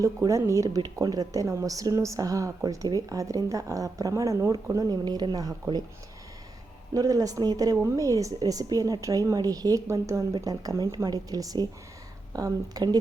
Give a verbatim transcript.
ಅಲ್ಲೂ ಕೂಡ ನೀರು ಬಿಟ್ಕೊಂಡಿರುತ್ತೆ. ನಾವು ಮೊಸರನ್ನು ಸಹ ಹಾಕ್ಕೊಳ್ತೀವಿ, ಆದ್ದರಿಂದ ಆ ಪ್ರಮಾಣ ನೋಡಿಕೊಂಡು ನೀವು ನೀರನ್ನು ಹಾಕ್ಕೊಳ್ಳಿ. ನೋಡಿದ್ರಲ್ಲ ಸ್ನೇಹಿತರೆ, ಒಮ್ಮೆ ಈ ರೆಸಿಪಿಯನ್ನು ಟ್ರೈ ಮಾಡಿ ಹೇಗೆ ಬಂತು ಅಂದ್ಬಿಟ್ಟು ನಾನು ಕಮೆಂಟ್ ಮಾಡಿ ತಿಳಿಸಿ. ಖಂಡಿತ